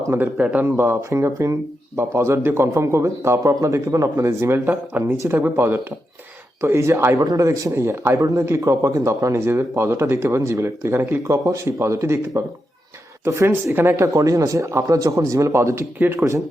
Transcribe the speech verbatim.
আপনাদের প্যাটার্ন বা ফিঙ্গারপ্রিন্ট বা পাসওয়ার্ড দিয়ে কনফার্ম করবে। তারপর আপনারা দেখতে পাবেন আপনাদের জিমেলটা আর নিচে থাকবে পাসওয়ার্ডটা। তো এই যে আই বাটনটা দেখছেন, এই আই বাটনটা ক্লিক করার পর কিন্তু আপনারা নিজেদের পাসওয়ার্ডটা দেখতে পাবেন জিমেলের। তো এখানে ক্লিক করার পর সেই পাসওয়ার্ডটি দেখতে পাবেন। তো ফ্রেন্ডস, এখানে একটা কন্ডিশন আছে, আপনারা যখন জিমেল পাসওয়ার্ডটি ক্রিয়েট করেছেন